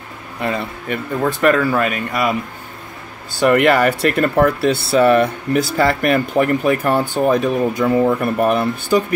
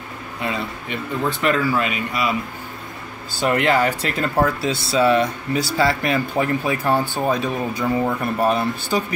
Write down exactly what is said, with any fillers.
I don't know. It, it works better in writing. Um, so yeah, I've taken apart this uh, Miss Pac-Man plug-and-play console. I did a little Dremel work on the bottom. Still could be